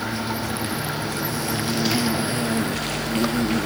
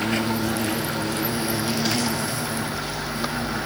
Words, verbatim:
(no speech)